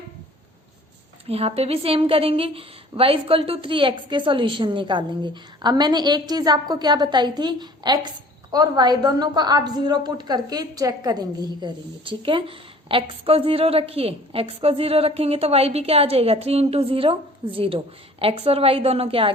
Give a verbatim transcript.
यहाँ पे भी सेम करेंगे, y equal to three x के सॉल्यूशन निकालेंगे। अब मैंने एक चीज आपको क्या बताई थी, x और y दोनों को आप जीरो पुट करके चेक करेंगे ही करेंगे, ठीक है। x को जीरो रखिए, x को जीरो रखेंगे तो y भी क्या आ जाएगा, three into zero zero, x और y दोनों क्या आ